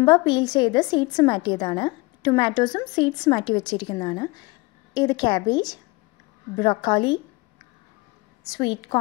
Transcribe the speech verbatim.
Champa peel ചെയ്ത് seeds മാറ്റിയതാണ്. ടൊമാറ്റോസും seeds മാറ്റി വെച്ചിരിക്കുന്നതാണ്. ഇത് ക്യാബേജ്, ബ്രോക്കോളി, സ്വീറ്റ് കോൺ